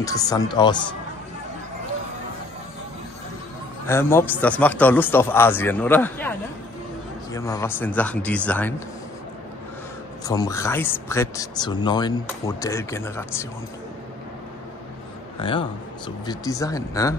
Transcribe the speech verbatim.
interessant aus. Herr Mops, das macht doch Lust auf Asien, oder? Ja, ne? Hier mal was in Sachen Design. Vom Reißbrett zur neuen Modellgeneration. Naja, so wird Design, ne?